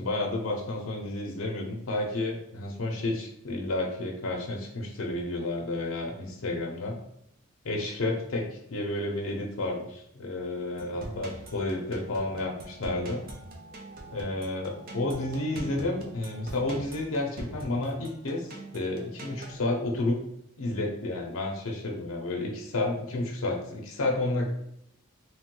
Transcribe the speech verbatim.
Bayağıdır baştan sona dizi izlemiyordum. Ta ki en son şey çıktı, illa ki karşına çıkmıştır videolarda veya Instagram'da. Eşref Tek diye böyle bir edit vardır. Ee, hatta kol editleri falan da yapmışlardı. Ee, o diziyi izledim. Ee, mesela o dizi gerçekten bana ilk kez e, iki buçuk saat oturup izletti yani. Ben şaşırdım yani, böyle iki saat, iki buçuk saat, iki saat on dakika